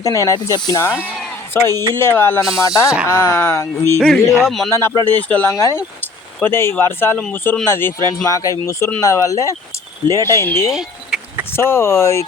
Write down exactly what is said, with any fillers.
అయితే నేనైతే చెప్పిన సో వీళ్ళే వాళ్ళనమాట. ఈ వీడియో మొన్న అప్లోడ్ చేసేవాళ్ళం కానీ కొద్దిగా ఈ వర్షాలు ముసురున్నది ఫ్రెండ్స్, మాకు ముసురున్న వల్లే లేట్ అయింది. సో